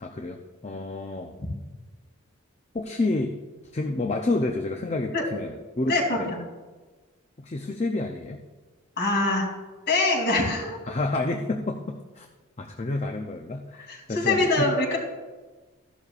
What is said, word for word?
아, 그래요? 어, 혹시 지금 뭐 맞춰도 되죠? 제가 생각이 네, 드면 네, 요리, 네. 그럼요. 혹시 수제비 아니에요? 아, 땡! 아, 아니에요. 아, 전혀 다른 거였나? 수제비는 잠시만요. 밀크,